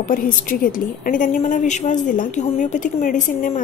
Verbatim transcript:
proper history घेतली आणि त्यांनी मला विश्वास दिला की होमिओपॅथिक मेडिसिनने